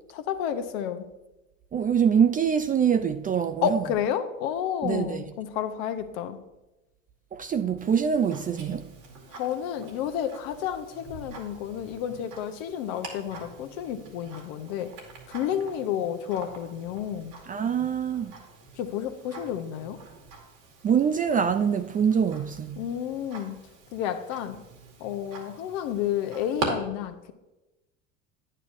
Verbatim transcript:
찾아봐야겠어요. 어, 요즘 인기 순위에도 있더라고요. 어, 그래요? 오, 네네. 그럼 바로 봐야겠다. 혹시 뭐 보시는 거 있으세요? 저는 요새 가장 최근에 본 거는, 이건 제가 시즌 나올 때마다 꾸준히 보고 있는 건데, 블랙미러 좋아하거든요. 아, 혹시 보셔, 보신 적 있나요? 뭔지는 아는데 본 적은 없어요. 음, 그게 약간 어, 항상 늘 에이아이나